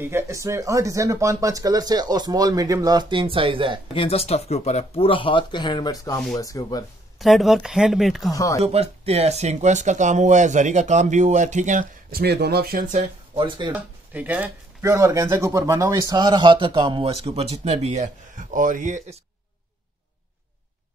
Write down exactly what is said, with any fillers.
ठीक है। इसमें हर डिजाइन में पांच पांच कलर है और स्मॉल मीडियम लार्ज तीन साइज है। गेंजा स्टफ के ऊपर है, पूरा हाथ का हैंडमेड काम हुआ है इसके ऊपर, थ्रेड वर्क हैंडमेड का। हाँ, इसके ऊपर सीक्वेंस का काम हुआ है, जरी का काम भी हुआ है। ठीक है, इसमें ये दोनों ऑप्शन है और इसका ठीक है प्योर ऑर्गेन्जा के ऊपर बना हुआ, ये सारा हाथ का काम हुआ है इसके ऊपर जितने भी है। और ये इस